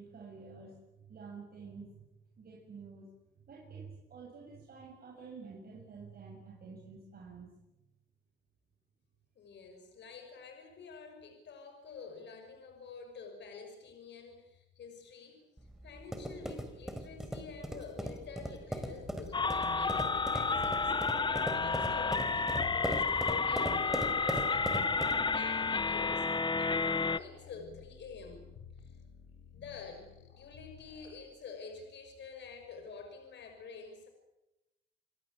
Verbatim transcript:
careers, learn things, get news, but it's also destroying our mental health and attention spans. Yes, like I will be on TikTok uh, learning about uh, Palestinian history, financial lit- literacy, and uh, mental health coping mechanisms, but also exposed to fear, overthinking, and videos that know it's uh, three a m. The duality is uh, educational and rotting my brain